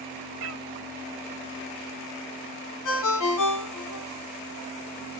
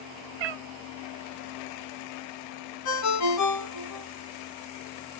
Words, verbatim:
(no speech)